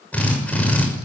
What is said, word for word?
(no speech)